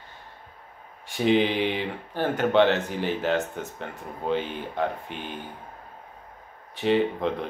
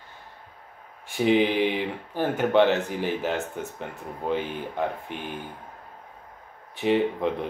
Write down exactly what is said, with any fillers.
Și întrebarea zilei de astăzi pentru voi ar fi: ce vă doriți